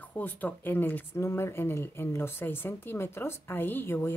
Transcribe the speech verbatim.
justo en el número, en, el, en los seis centímetros, ahí yo voy